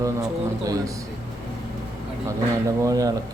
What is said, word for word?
നോക്കണം. അത് നല്ലപോലെ ഇളക്കി